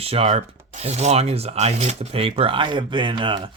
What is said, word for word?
sharp. As long as I hit the paper, I have been uh,